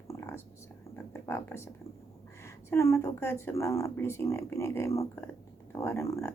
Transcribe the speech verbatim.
Malakas mo sa akin. Pagtrabaho pa sa Panginoon. Salamat, O God, sa mga blessing na ibinigay mo, God. Tawaran mo lahat